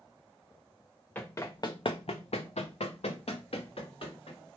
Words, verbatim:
(no speech)